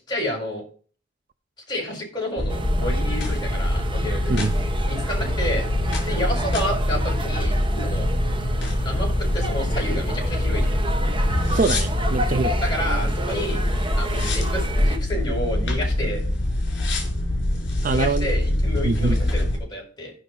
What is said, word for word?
ちっちゃいあのちっちゃい端っこの方の森にいる人だから見つかんなくて、でやばそうだなってなった時にあのマップってその左右がめちゃくちゃ広い。そうだね、めっちゃ広い。だからそこにあのジップ戦場を逃がして逃がして生き延びさせるってことをやって、